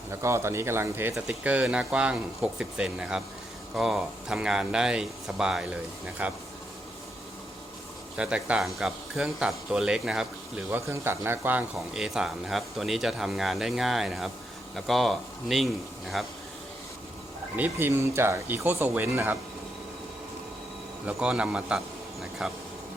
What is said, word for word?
แล้วก็ตอนนี้กำลังเทสสติ๊กเกอร์หน้ากว้างหกสิบเซนนะครับก็ทำงานได้สบายเลยนะครับจะแตกต่างกับเครื่องตัดตัวเล็กนะครับหรือว่าเครื่องตัดหน้ากว้างของ เอ สาม นะครับตัวนี้จะทำงานได้ง่ายนะครับแล้วก็นิ่งนะครับอันนี้พิมพ์จาก EcoSolvent นะครับแล้วก็นำมาตัดนะครับ